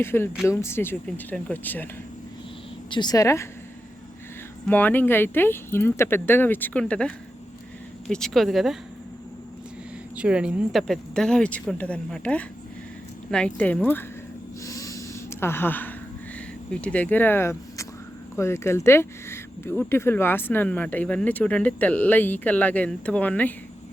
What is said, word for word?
Beautiful బ్లూమ్స్ని చూపించడానికి వచ్చాను. చూసారా, మార్నింగ్ అయితే ఇంత పెద్దగా విచ్చుకుంటుందా? విచ్చుకోదు కదా, చూడండి ఇంత పెద్దగా విచ్చుకుంటుంది అనమాట. నైట్ టైము ఆహా, వీటి దగ్గర వెళ్తే బ్యూటిఫుల్ వాసన అనమాట. ఇవన్నీ చూడండి తెల్ల ఈకల్లాగా ఎంత బాగున్నాయి.